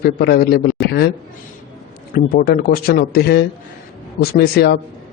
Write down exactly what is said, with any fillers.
paper available हैं, important question होते हैं, उसमें से आप